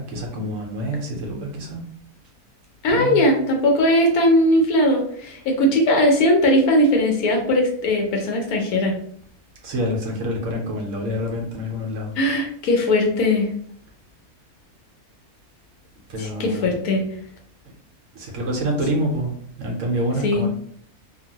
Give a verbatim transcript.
Quizás como nueve, siete lucas quizás. Ah, ya, tampoco es tan inflado. Escuché que decían tarifas diferenciadas por ex- eh, persona extranjera. Sí, al extranjero le cobran como el doble de repente en algunos lados. Qué fuerte, sí, qué Pero fuerte. si es que lo consideran turismo, pues, al cambio bueno es como Sí.